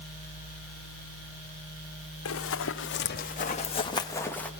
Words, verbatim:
(no speech)